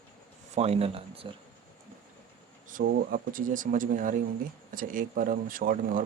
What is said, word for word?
Final answer. सो आपको चीज़ें समझ में आ रही होंगी। अच्छा, एक बार हम शॉर्ट में और